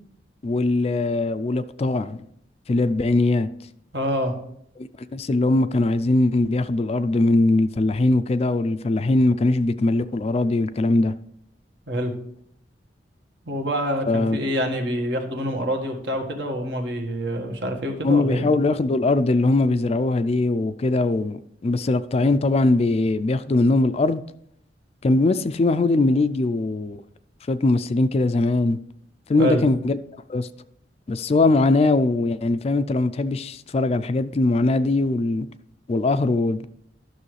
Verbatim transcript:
وال... والإقطاع في الأربعينيات. اه. الناس اللي هم كانوا عايزين بياخدوا الأرض من الفلاحين وكده، والفلاحين ما كانوش بيتملكوا الأراضي والكلام ده. حلو. هو بقى كان في ايه يعني، بي- بياخدوا منهم اراضي وبتاع وكده، وهم بي مش عارف ايه وكده هم ولا ايه؟ بيحاولوا ياخدوا الأرض اللي هم بيزرعوها دي وكده و... بس الإقطاعيين طبعا بي... بياخدوا منهم الأرض. كان بيمثل فيه محمود المليجي وشوية ممثلين كده زمان. الفيلم ده حلو. كان جامد أوي يا اسطى. بس هو معاناة، ويعني فاهم انت لو متحبش تتفرج على الحاجات المعاناة دي وال... والقهر